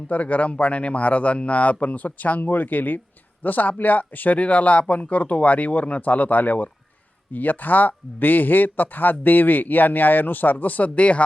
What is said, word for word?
नंतर गरम पाण्याने महाराजांना आपण स्वच्छ आंघोळ केली, जसं आपल्या शरीराला आपण करतो वारीवरनं चालत आल्यावर. यथा देहे तथा देवे या न्यायानुसार जसं देह